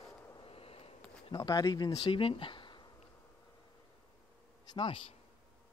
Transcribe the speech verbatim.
Not a bad evening this evening. It's nice.